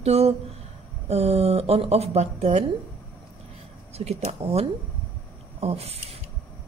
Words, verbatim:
to uh, on off button. So kita on, off.